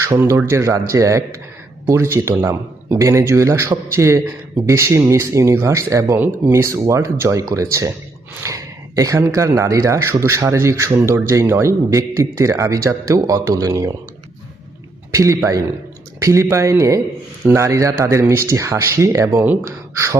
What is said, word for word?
সৌন্দর্যের রাজ্যে এক পরিচিত নাম। ভেনেজুয়েলা সবচেয়ে বেশি মিস ইউনিভার্স এবং মিস ওয়ার্ল্ড জয় করেছে। এখানকার নারীরা শুধু শারীরিক সৌন্দর্যেই নয়, ব্যক্তিত্বের আভিজাত্যেও অতুলনীয়। ফিলিপাইন ফিলিপাইনে নারীরা তাদের মিষ্টি হাসি এবং